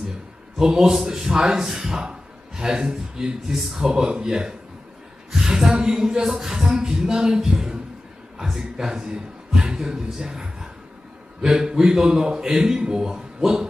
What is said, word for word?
Yeah. The most shy star hasn't been discovered yet. 가장 이 우주에서 가장 빛나는 별은 아직까지 발견되지 않았다. When we don't know anymore what